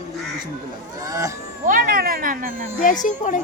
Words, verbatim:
বেশি মতো লাগবে। ও না না না না না বেশি করে